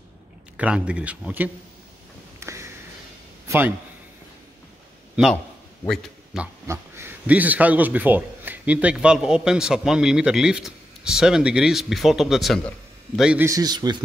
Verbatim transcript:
crank the grease. Okay, fine. Now wait, now now this is how it was before. Intake valve opens at one millimeter lift, seven degrees before top dead center. They, this is with